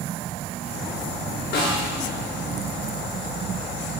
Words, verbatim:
(no speech)